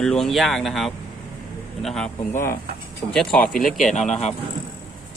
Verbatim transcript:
ล้วงยากนะครับนะครับผมก็ผมจะถอดฟิลเลอร์เกตเอานะครับ